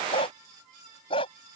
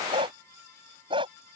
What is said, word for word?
(no speech)